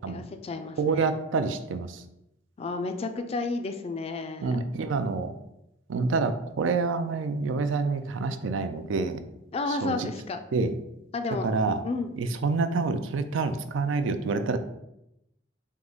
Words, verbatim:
手がせちゃいますこうやね。ったりしてます。あー、めちゃくちゃいいですうね。ん、今の、うんただこれはあんまり嫁さんに話してないので、ああ、正そうです直。か。で、あ、でだかも、うら、ん。え、そんなタオル、それタオル使わないでよって言われたら